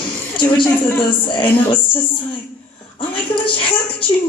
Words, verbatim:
Georgie did this, and it was just like, oh my gosh, how could you